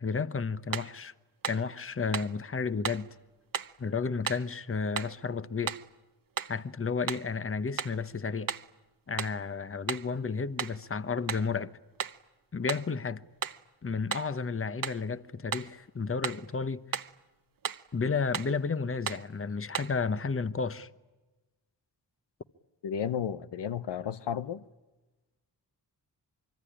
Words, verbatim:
غالبا كان كان وحش، كان وحش آه، متحرك بجد. الراجل ما كانش آه، راس حربة طبيعي. عارف انت اللي هو ايه، انا انا جسم بس سريع، انا بجيب وان بالهيد بس على الارض مرعب، بيعمل كل حاجة. من اعظم اللعيبة اللي جت في تاريخ الدوري الايطالي بلا بلا بلا منازع، م- مش حاجة محل نقاش. ادريانو ادريانو كراس حربة